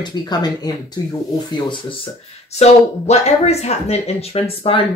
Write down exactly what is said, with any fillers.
to be coming into you, Ophiuchus. So whatever is happening and transpiring